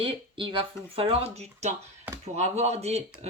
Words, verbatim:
et il va vous falloir du temps pour avoir des